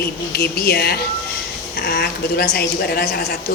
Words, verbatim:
Ibu Gebi ya. Nah, kebetulan saya juga adalah salah satu